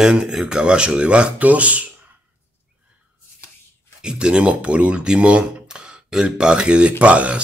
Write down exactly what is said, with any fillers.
el caballo de bastos. Y tenemos por último el paje de espadas.